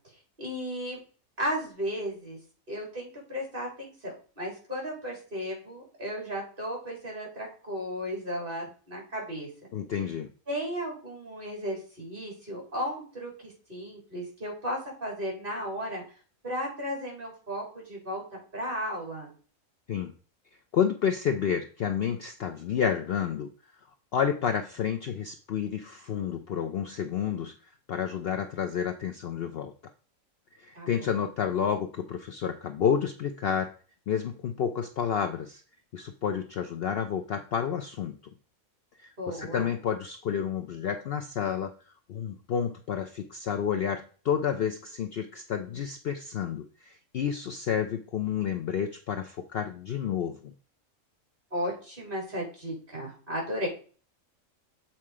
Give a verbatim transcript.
E, às vezes, eu tento prestar atenção, mas quando eu percebo, eu já estou pensando em outra coisa lá na cabeça. Entendi. Tem algum exercício ou um truque simples que eu possa fazer na hora para trazer meu foco de volta para a aula? Sim. Quando perceber que a mente está viajando, olhe para frente e respire fundo por alguns segundos para ajudar a trazer a atenção de volta. Tá Tente bom. anotar logo o que o professor acabou de explicar, mesmo com poucas palavras. Isso pode te ajudar a voltar para o assunto. Você Boa. também pode escolher um objeto na sala ou um ponto para fixar o olhar toda vez que sentir que está dispersando. Isso serve como um lembrete para focar de novo. Ótima essa dica, adorei.